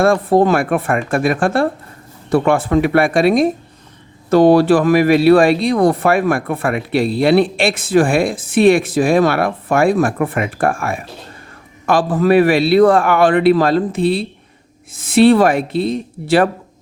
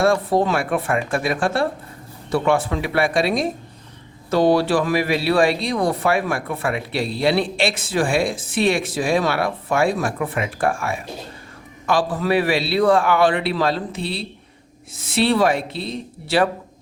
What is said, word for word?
था four microfarad का दे रखा था, तो क्रॉस मल्टीप्लाई करेंगे तो जो हमें वैल्यू आएगी वो फाइव माइक्रोफैरड की आएगी, यानी x जो है सी एक्स जो है हमारा फाइव माइक्रोफैरड का आया। अब हमें वैल्यू ऑलरेडी मालूम थी सी वाई की, जब